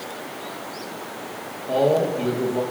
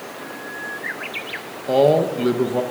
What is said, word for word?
En le besoin.